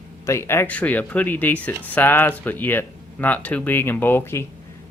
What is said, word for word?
They actually are pretty decent size, but yet not too big and bulky.